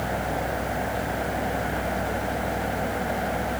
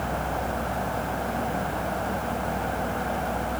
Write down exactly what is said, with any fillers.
(no speech)